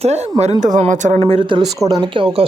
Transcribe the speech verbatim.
మరింత సమాచారాన్ని మీరు తెలుసుకోవడానికి అవకాశం